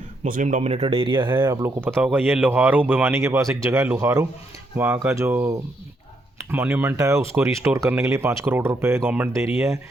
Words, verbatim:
Muslim dominated area है, आप लोग को पता होगा। ये लोहारू भिवानी के पास एक जगह है लोहारू, वहाँ का जो मॉन्यूमेंट है उसको रिस्टोर करने के लिए पाँच करोड़ रुपए गवर्नमेंट दे रही है।